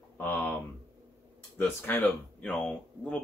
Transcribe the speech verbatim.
um, this kind of, you know, little